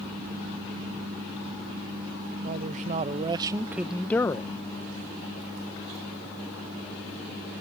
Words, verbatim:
Why there's not a restroom, could endure it.